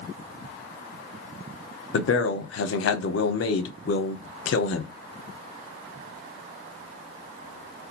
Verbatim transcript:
But Beryl, having had the will made, will kill him.